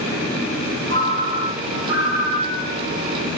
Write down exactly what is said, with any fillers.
(no speech)